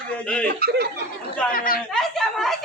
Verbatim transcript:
Hey.